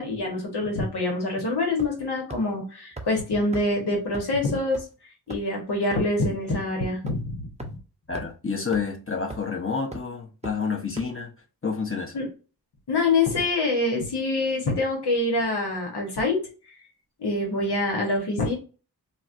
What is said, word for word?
y ya nosotros les apoyamos a resolver. Es más que nada como cuestión de, de procesos y de apoyarles en esa área. Claro, ¿y eso es trabajo remoto? ¿Vas a una oficina? ¿Cómo funciona eso? No, en ese eh, sí, sí tengo que ir a, al site, eh, voy a, a la oficina.